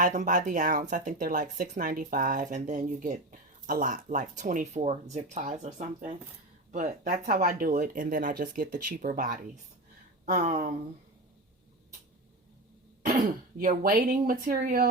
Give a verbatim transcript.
buy them by the ounce. I think they're like six ninety-five, and then you get a lot, like twenty-four zip ties or something. But that's how I do it, and then I just get the cheaper bodies. Um, your weighting material.